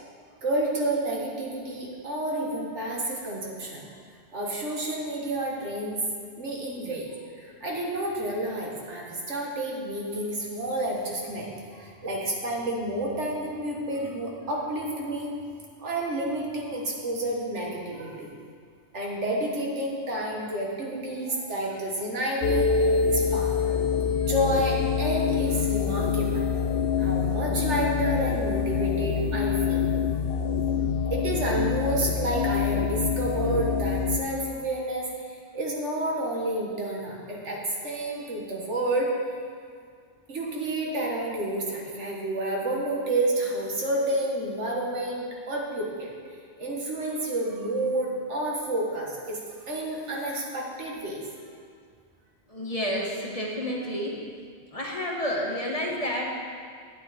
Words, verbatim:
Culture, negativity, or even passive consumption of social media drains me in ways I did not realize. I've started making small adjustments like spending more time with people who uplift me and limiting exposure to negativity and dedicating time to activities that genuinely spark joy and is remarkable how much lighter and motivated I feel. It is almost like I have discovered that self awareness is not only internal, it extends to the world you create around yourself. Have you ever noticed how certain environment or people influence your mood or focus is in unexpected ways? Yes, definitely. I have uh, realized that